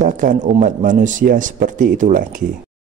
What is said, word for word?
Takkan umat manusia seperti itu lagi.